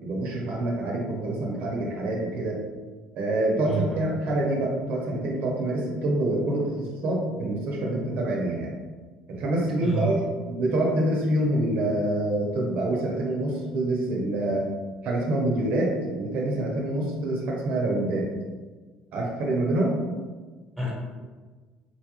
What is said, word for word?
يبقى مشرف عنك عليك وأنت مثلًا بتعالج الحالات وكده، آآ بتقعد سنتين إمم. في الحالة دي بقى، بتقعد سنتين بتقعد تمارس الطب وكل التخصصات في المستشفى اللي أنت تابع ليها يعني. الخمس سنين بقى آه. بتقعد تدرس فيهم الطب، أول سنتين ونُص بتدرس ال حاجة اسمها موديولات، وتاني سنتين ونُص بتدرس حاجة اسمها راوندات. عارف الفرق ما بينهم؟